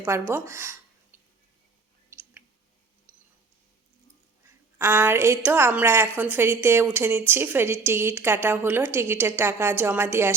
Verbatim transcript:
পারবো। আর এই তো আমরা এখন ফেরিতে উঠে নিচ্ছি। ফেরির টিকিট কাটা হলো, টিকিটের টাকা জমা দিয়ে